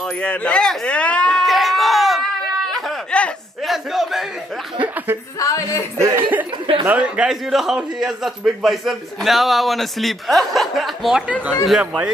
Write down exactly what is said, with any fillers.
Oh yeah, no. Yes! Yeah! Okay, Mom! Yes! Let's go, baby! This is how it is. Now, guys, you know how he has such big biceps? Now I want to sleep. What is it? Yeah, my